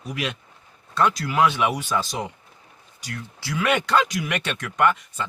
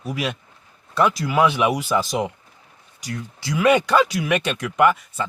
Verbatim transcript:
Ou bien, quand tu manges là où ça sort, tu, tu mets, quand tu mets quelque part, ça